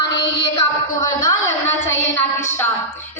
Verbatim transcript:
ये एक आपको वरदान लगना चाहिए, ना कि श्राप।